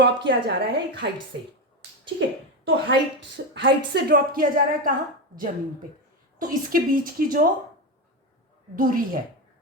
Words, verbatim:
Drop किया जा रहा है एक हाइट से, ठीक है। तो हाइट हाइट से ड्रॉप किया जा रहा है कहाँ, जमीन पे। तो इसके बीच की जो दूरी है